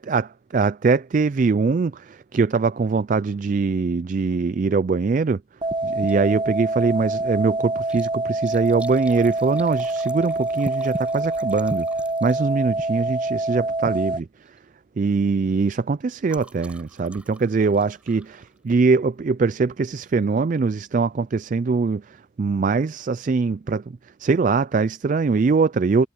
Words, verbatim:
a- até teve um que eu tava com vontade de, de ir ao banheiro, e aí eu peguei e falei, mas é, meu corpo físico precisa ir ao banheiro. Ele falou, não, a gente segura um pouquinho, a gente já tá quase acabando. Mais uns minutinhos, a gente, você já tá livre. E isso aconteceu até, sabe? Então, quer dizer, eu acho que. E eu, eu percebo que esses fenômenos estão acontecendo mais assim, pra, sei lá, tá estranho. E outra, eu